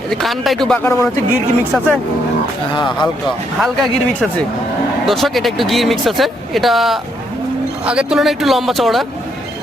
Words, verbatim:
এই যে কানটা একটু বাঁকানো মনে হচ্ছে, গির কি মিক্স আছে? হ্যাঁ, হালকা হালকা গির মিক্স আছে। দর্শক, এটা একটু গির মিক্স আছে, এটা আগের তুলনায় একটু লম্বা চওড়া।